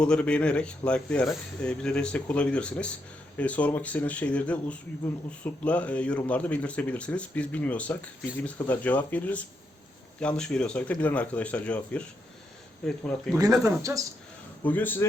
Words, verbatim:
Videoları beğenerek, likelayarak e, bize destek olabilirsiniz. E, sormak istediğiniz şeyleri de uygun uslupla e, yorumlarda belirtebilirsiniz. Biz bilmiyorsak bildiğimiz kadar cevap veririz. Yanlış veriyorsak da bilen arkadaşlar cevap verir. Evet Murat Bey. Bugün ne tanıtacağız? Bugün size